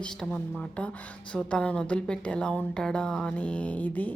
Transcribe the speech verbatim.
ఇష్టం అన్నమాట. సో తనను వదిలిపెట్టి ఎలా ఉంటాడా అని ఇది